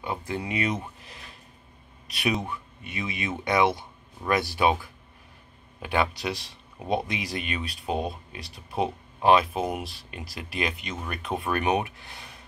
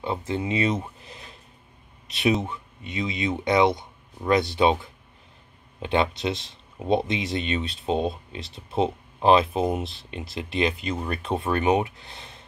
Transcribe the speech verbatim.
of the new two U U L ResDog adapters. What these are used for is to put iPhones into D F U recovery mode.